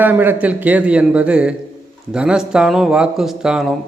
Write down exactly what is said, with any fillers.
ஏழாம் இடத்தில் கேது என்பது தனஸ்தானம், வாக்குஸ்தானம்.